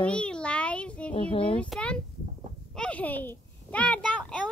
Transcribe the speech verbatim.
Three lives if you mm-hmm. lose them. Hey, Dad, that